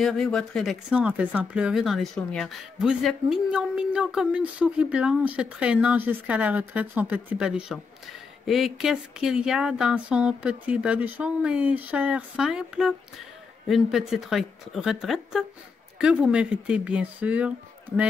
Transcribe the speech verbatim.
Pleurez votre élection en faisant pleurer dans les chaumières. Vous êtes mignon, mignon comme une souris blanche traînant jusqu'à la retraite son petit baluchon. Et qu'est-ce qu'il y a dans son petit baluchon, mes chers simples? Une petite retraite que vous méritez bien sûr, mais